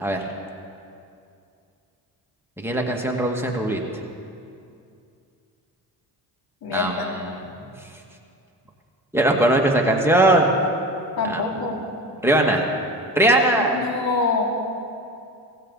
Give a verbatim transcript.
A ver. ¿De quién es la canción Rose Roulette? Um, yo no conozco esa canción. Tampoco. Um, Rihanna. ¡Rihanna!